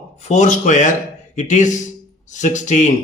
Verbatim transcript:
four square, it is sixteen.